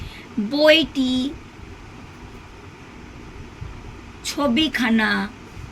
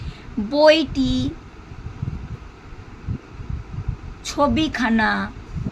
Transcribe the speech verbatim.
বইটি, ছবিখানা,